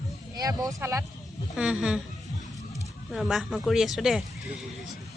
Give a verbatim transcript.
এয়া বৌ চালাড হুম হুম ৰবা মই কৰি আছোঁ দেই